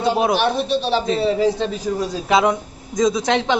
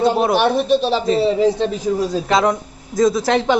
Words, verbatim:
বড় আর হইতো তাহলে আপনি রেঞ্জটা বেশি হয়ে যেত, কারণ যেহেতু চাইল